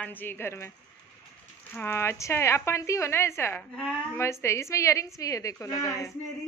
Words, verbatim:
हाँ जी घर में। हाँ अच्छा है, आप पहनती हो ना ऐसा? हाँ। मस्त है, इसमें इयररिंग्स भी है देखो लगा है।